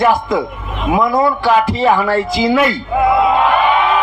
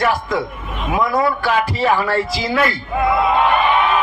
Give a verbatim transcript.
जास्त म्हणून काठी आणायची नाही।